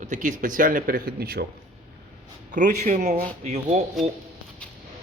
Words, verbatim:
Отакий спеціальний перехідничок. Вкручуємо його у